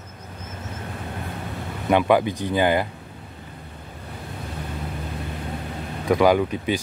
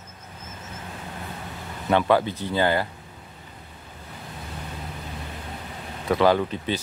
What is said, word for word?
Nampak bijinya ya, terlalu tipis.